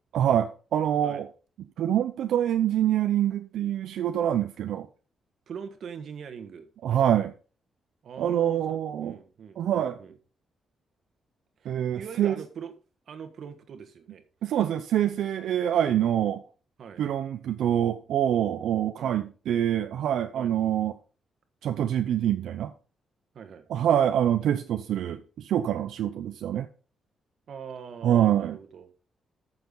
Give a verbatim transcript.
はい。あはい。の、プロンプトエンジニアリングっていう仕事なんですけど、プロンプトエンジニアリング。はい。ああ、それ、うん、の、うん、うん、はうん。い。えーいわゆるあのせプロ、あのプロンプトですよね。そうですね。生成 エーアイ のはい。プロンプトをお書はい。いて、はい。あはい。の、チャット ジーピーティー みたいな、はい。はい。はい。あの、テストする評価の仕事ですよね。ああ、なるはほど。